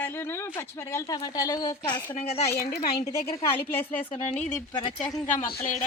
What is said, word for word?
పచ్చిమిరకాయలు టమాటాలు కాస్తున్నాం కదా అయ్యండి. మా ఇంటి దగ్గర ఖాళీ ప్లేస్లో వేసుకున్నాండి. ఇది ప్రత్యేకంగా మొక్కలు వేయడానికి